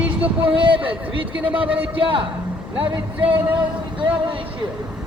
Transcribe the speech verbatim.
Погибель, звідки нема вороття, навіть цього не усвідомлюючи,